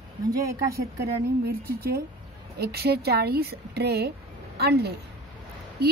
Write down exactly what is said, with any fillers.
म्हणजे एका शेतकऱ्याने मिरचीचे एकशे चाळीस ट्रे आणले.